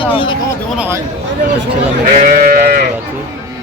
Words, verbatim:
দেবো না ভাই।